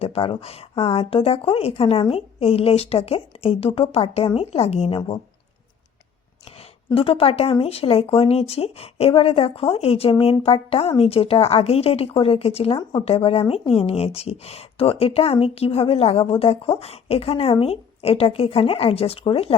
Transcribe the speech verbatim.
করতে পারো। তো দেখো এখানে আমি এই লেসটাকে এই দুটো পার্টে আমি লাগিয়ে নেব। দুটো পার্টে আমি সেলাই করে নিয়েছি। এবারে দেখো এই যে মেন পার্টটা আমি যেটা আগেই রেডি করে রেখেছিলাম ওটা এবারে আমি নিয়ে নিয়েছি। তো এটা আমি কিভাবে লাগাবো দেখো, এখানে আমি এটাকে এখানে অ্যাডজাস্ট করে